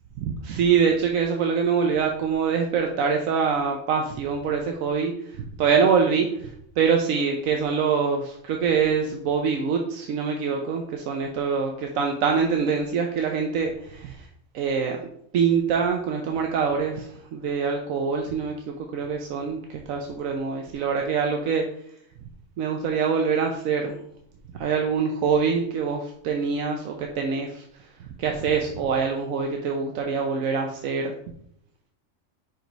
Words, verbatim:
Sí, de hecho que eso fue lo que me volvió a como despertar esa pasión por ese hobby. Todavía no volví, pero sí, que son los, creo que es Bobby Goods, si no me equivoco, que son estos que están tan en tendencias que la gente eh, pinta con estos marcadores de alcohol, si no me equivoco, creo que son, que está súper de moda. Y sí, la verdad que es algo que me gustaría volver a hacer. ¿Hay algún hobby que vos tenías o que tenés que haces o hay algún hobby que te gustaría volver a hacer?